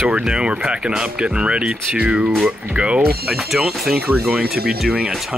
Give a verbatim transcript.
So we're down, we're packing up, getting ready to go. I don't think we're going to be doing a ton